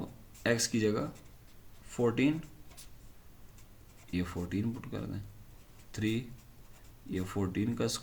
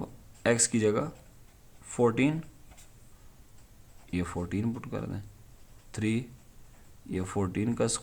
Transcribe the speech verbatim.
x की जगह fourteen, ये फोर्टीन पुट कर दें, थ्री, ये फोर्टीन का